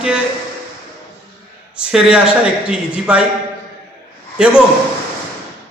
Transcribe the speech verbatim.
কে ছেড়ে আসা একটি ইজি বাইক এবং